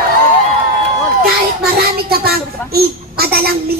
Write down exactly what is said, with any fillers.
Kahit marami ka pang ipadalang